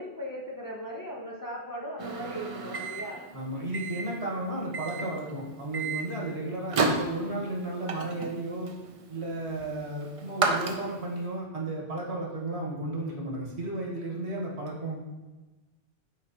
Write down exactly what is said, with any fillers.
இப்ப ஏத்துக்கிற மாதிரி அவங்க சாப்பாடும் அந்த மாதிரி இருக்கும் இல்லையா? ஆமா, இதுக்கு என்ன காரணம்னா அந்த பழக்க வழக்கம். அவங்களுக்கு வந்து அது ரெகுலரா ஒரு நாள் ரெண்டு நாள்ல மழை ஏறியோ இல்ல ஒரு நாள் பண்ணியோ அந்த பழக்க வழக்கங்களை அவங்க கொண்டு வந்துக்க மாட்டாங்க. சிறு வயதிலிருந்தே அந்த பழக்கம்